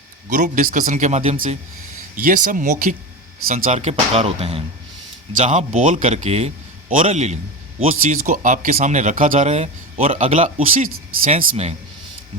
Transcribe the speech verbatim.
Group discussion के माध्यम से। ये सब मौखिक संचार के प्रकार होते हैं, जहाँ बोल करके ओरली उस चीज़ को आपके सामने रखा जा रहा है और अगला उसी सेंस में